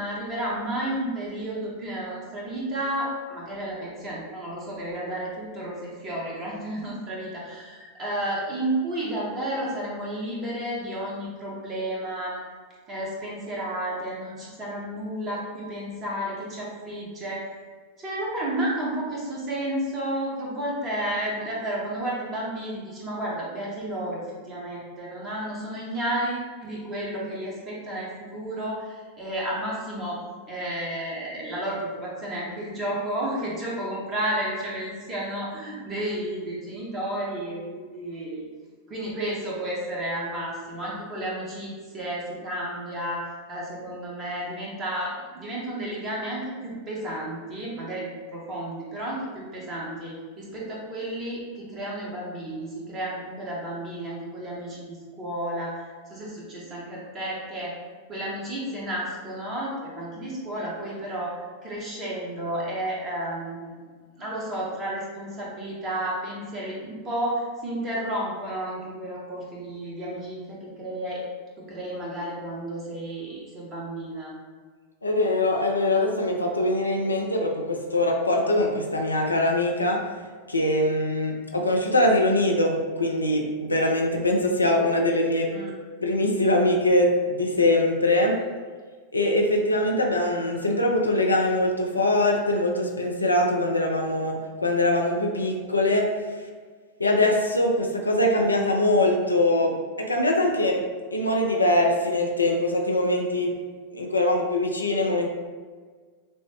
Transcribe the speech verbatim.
Arriverà mai un periodo più nella nostra vita, magari alla pensione, però non lo so, deve andare tutto rose e fiori durante la nostra vita, eh, in cui davvero saremo libere di ogni problema, eh, spensierate, non ci sarà nulla a cui pensare che ci affligge. Cioè, davvero manca un po' questo senso che a volte è, è vero, quando guardi i bambini dici, ma guarda, beati loro effettivamente, non hanno, sono ignari di quello che li aspetta nel futuro e al massimo eh, la loro preoccupazione è anche il gioco, che gioco comprare, riceve il sì o no dei, dei genitori, quindi, quindi questo può essere al massimo, anche con le amicizie si cambia, eh, secondo me diventa, diventano dei legami anche più pesanti, magari più profondi, però anche più pesanti rispetto a quelli che creano i bambini, si crea comunque da bambini anche con gli amici di scuola, non so se è successo anche a te che quelle amicizie nascono tra i banchi di scuola, poi però crescendo e ehm, non lo so, tra responsabilità, pensieri, un po' si interrompono anche quei rapporti di, di amicizia che crei, tu crei magari quando sei, sei bambina. È vero, è vero, adesso mi hai fatto venire in mente proprio questo rapporto con questa mia cara amica che mh, ho conosciuto all'asilo nido, quindi veramente penso sia una delle mie Mm. primissime amiche di sempre e effettivamente abbiamo sempre avuto un legame molto forte, molto spensierato quando eravamo, quando eravamo più piccole e adesso questa cosa è cambiata molto, è cambiata anche in modi diversi nel tempo, sono stati momenti in cui eravamo più vicine, momenti